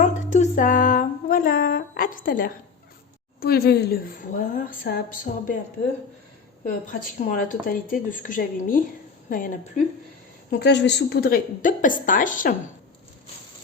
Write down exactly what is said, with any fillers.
Tout ça, voilà, à tout à l'heure. Vous pouvez le voir, ça a absorbé un peu, euh, pratiquement la totalité de ce que j'avais mis. Là, il n'y en a plus. Donc là, je vais saupoudrer de pistache.